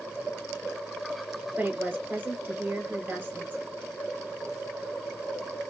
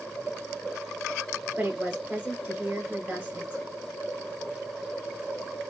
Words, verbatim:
But it was pleasant to hear her thus answer.